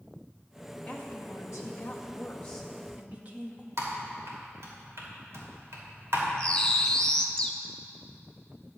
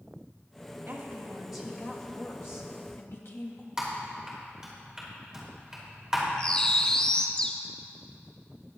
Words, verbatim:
Afterwards, he got worse and became